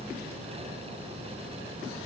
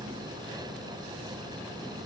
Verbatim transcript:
(no speech)